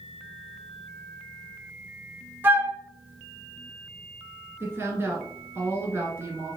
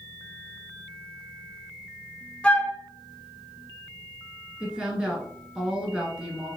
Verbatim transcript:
They found out all about the Amalfi